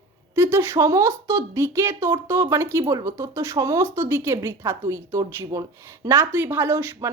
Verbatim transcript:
তুই তো সমস্ত দিকে তোর তো মানে কি বলবো, তোর তো সমস্ত দিকে বৃথা তুই, তোর জীবন না তুই ভালো মানে